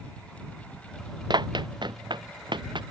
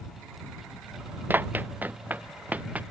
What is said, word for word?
(no speech)